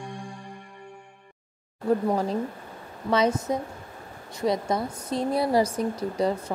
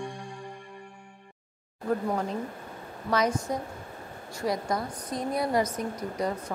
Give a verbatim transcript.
Good morning. Myself, Shweta, Senior Nursing Tutor from